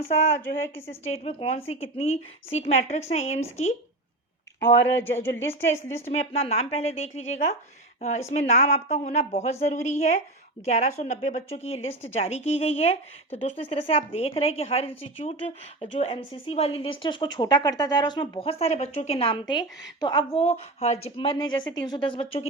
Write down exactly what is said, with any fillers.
सा जो है किस स्टेट में कौन सी कितनी सीट मैट्रिक्स हैं एम्स की, और जो लिस्ट है इस लिस्ट में अपना नाम पहले देख लीजिएगा। इसमें नाम आपका होना बहुत ज़रूरी है। ग्यारह सौ नब्बे बच्चों की ये लिस्ट जारी की गई है। तो दोस्तों इस तरह से आप देख रहे हैं कि हर इंस्टीट्यूट जो एमसीसी वाली लिस्ट है उसको छोटा करता जा रहा है, उसमें बहुत सारे बच्चों के नाम थे। तो अब वो जिपमर ने जैसे तीन सौ दस बच्चों की